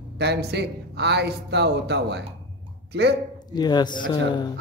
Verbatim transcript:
Time से आहिस्ता होता हुआ है। क्लियर? Yes sir.